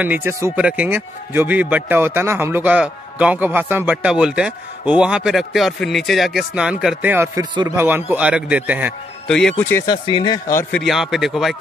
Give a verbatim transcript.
नीचे सूप रखेंगे, जो भी बट्टा होता है ना, हम लोग का गांव का भाषा में बट्टा बोलते हैं, वो वहां पे रखते हैं और फिर नीचे जाके स्नान करते हैं और फिर सूर्य भगवान को अर्घ देते हैं। तो ये कुछ ऐसा सीन है। और फिर यहाँ पे देखो भाई